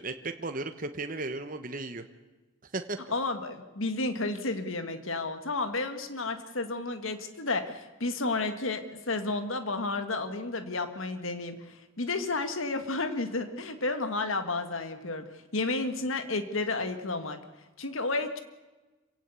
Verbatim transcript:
Ekmek banıyorum, köpeğime veriyorum, o bile yiyor. Ama bildiğin kaliteli bir yemek ya o. Tamam, ben onu şimdi artık sezonu geçti de bir sonraki sezonda baharda alayım da bir yapmayı deneyeyim. Bir de işte her şey yapar mıydın? Ben onu hala bazen yapıyorum. Yemeğin içine etleri ayıklamak. Çünkü o et